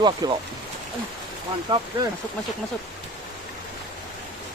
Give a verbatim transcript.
dua kilo. Mantap, guys. Masuk, masuk, masuk.